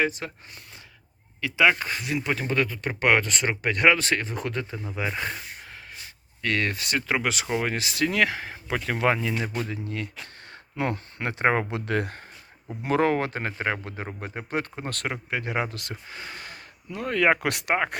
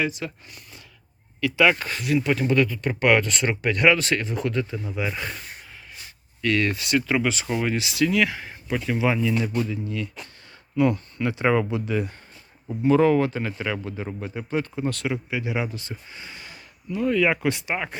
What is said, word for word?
І так він потім буде тут припаювати сорок п'ять градусів і виходити наверх. І всі труби сховані в стіні, потім в ванні не буде ні, ну, не треба буде обмуровувати, не треба буде робити плитку на сорок п'ять градусів. Ну, якось так.